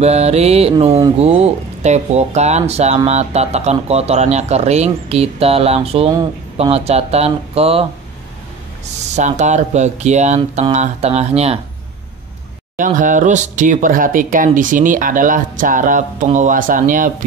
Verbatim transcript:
Bari nunggu tepokan sama tatakan kotorannya kering, kita langsung pengecatan ke sangkar bagian tengah-tengahnya. Yang harus diperhatikan di sini adalah cara pengawasannya